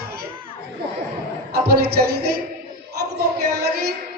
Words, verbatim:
अपनी चली गई। अब तो क्या लगी